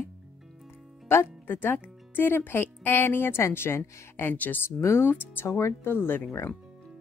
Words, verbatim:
But the duck didn't pay any attention and just moved toward the living room.